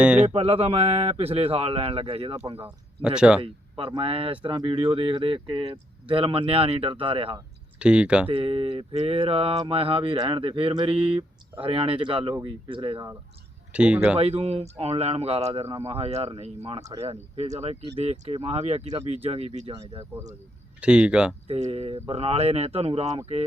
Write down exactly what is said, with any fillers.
ਇਹ ਪਹਿਲਾਂ ਤਾਂ ਮੈਂ ਪਿਛਲੇ ਸਾਲ ਲੈਣ ਲੱਗਿਆ ਸੀ ਇਹਦਾ ਪੰਗਾ। ਅੱਛਾ। ਪਰ ਮੈਂ ਇਸ ਤਰ੍ਹਾਂ ਵੀਡੀਓ ਦੇਖ ਦੇਖ ਕੇ ਦਿਲ ਮੰਨਿਆ ਨਹੀਂ, ਡਰਦਾ ਰਿਹਾ। ਠੀਕ ਆ। ਤੇ ਫਿਰ ਮੈਂ ਹਾਂ ਵੀ ਰਹਿਣ ਦੇ। ਫਿਰ ਮੇਰੀ ਹਰਿਆਣੇ 'ਚ ਗੱਲ ਹੋ ਗਈ ਪਿਛਲੇ ਸਾਲ। ਠੀਕ ਆ। ਬਾਈ ਤੂੰ ਆਨਲਾਈਨ ਮੰਗਾ ਲਾ ਤੇਰੇ ਨਾਲ। ਮੈਂ ਕਿਹਾ ਯਾਰ ਨਹੀਂ, ਮਨ ਖੜਿਆ ਨਹੀਂ। ਫਿਰ ਚਲ ਕੀ ਦੇਖ ਕੇ ਮੈਂ ਕਿਹਾ ਵੀ ਅੱਕੀ ਤਾਂ ਬੀਜਾਂਗੇ ਬੀਜਾਂਗੇ ਚਾਹੇ ਕੁਛ ਹੋ ਜਾਏ। ਠੀਕ ਆ। ਤੇ ਬਰਨਾਲੇ ਨੇ ਧਨੂੰ ਰਾਮ ਕੇ